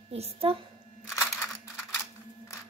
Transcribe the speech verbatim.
Listo.